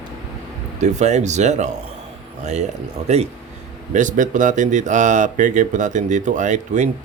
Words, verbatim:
two five zero. Ayan, okay. Best bet po natin dito, uh, pair game po natin dito ay twenty